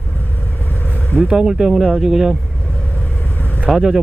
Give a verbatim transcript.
물방울 때문에 아주 그냥 다 젖어